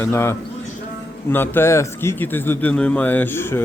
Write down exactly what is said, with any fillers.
на, на те, скільки ти з людиною маєш